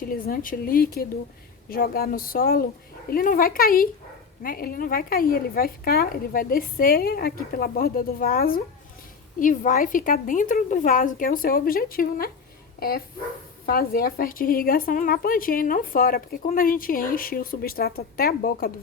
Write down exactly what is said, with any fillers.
fertilizante líquido, jogar no solo, ele não vai cair, né? Ele não vai cair, ele vai ficar, ele vai descer aqui pela borda do vaso e vai ficar dentro do vaso, que é o seu objetivo, né? É fazer a fertirrigação na plantinha e não fora, porque quando a gente enche o substrato até a boca do